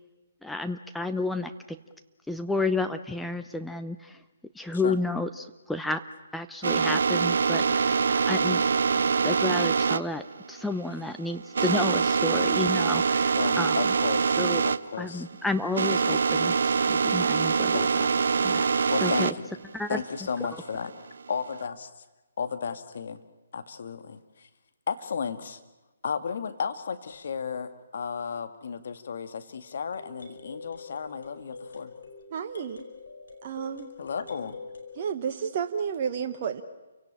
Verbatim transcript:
I'm I'm the one that, that is worried about my parents, and then who sure. knows what hap- actually happens. But I, I'd rather tell that to someone that needs to know a story, you know. Um, so I'm I'm always open to speaking to anybody. Well, okay, thank so thank you so go. much for that. All the best. All the best to you. Absolutely. Excellent. Uh, would anyone else like to share, uh, you know, their stories? I see Sarah and then the angel. Sarah, my love, you have the floor. Hi. Um, Hello. Yeah, this is definitely a really important